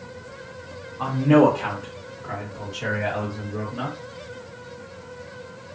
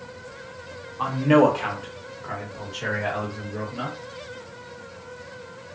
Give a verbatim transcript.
"On no account!" cried Pulcheria Alexandrovna.